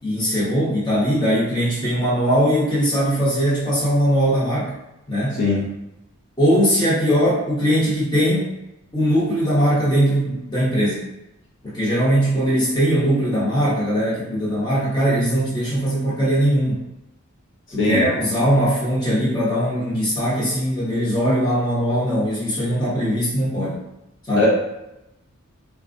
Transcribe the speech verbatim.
e encerrou, e tá ali, daí o cliente tem um manual e o que ele sabe fazer é te passar um manual da marca, né? Sim. Ou, se é pior, o cliente que tem o núcleo da marca dentro da empresa. Porque geralmente quando eles têm o núcleo da marca, a galera que cuida da marca, cara, eles não te deixam fazer porcaria nenhuma. Tu quer usar uma fonte ali para dar um, um destaque assim, eles olham lá no manual, não, isso, isso aí não está previsto, não pode, sabe? É.